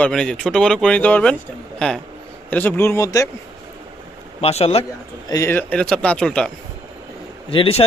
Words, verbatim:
পারবেন, এই যে ছোট বড় করে নিতে পারবেন। হ্যাঁ, এটা হচ্ছে ব্লুর মধ্যে, মাশাআল্লাহ। এই যে এটা হচ্ছে আপনার আঁচলটা রেডি।